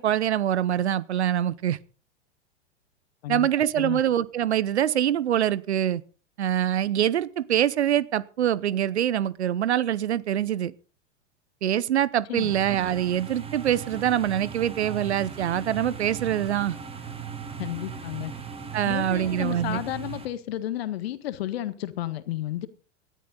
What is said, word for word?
குழந்தையா நம்ம வர மாரி தான் அப்பலாம் நமக்கு. நம்மகிட்ட கண்டிப்பா. சொல்லும்போது, ஓகே நம்ம இதுதான் செய்யணும் போல இருக்கு. அ எதிர்த்து பேசுறதே தப்பு அப்படிங்கிறதே நமக்கு ரொம்ப நாள் கழிச்சு தான் தெரிஞ்சுது. பேசினா தப்பில்ல. நிச்சயமா. அத எதிர்த்து பேசுறது தான் நம்ம நினைக்கவே தேவையில்ல. அது சாதாரணமா பேசுறது தான். கண்டிப்பாங்க. அ குழந்தைங்க அப்படிங்கிற நம்ம மாதிரி. சாதாரணமா பேசுறது வந்து நம்ம வீட்ல சொல்லி அனுப்பிச்சிருப்பாங்க. நீ வந்து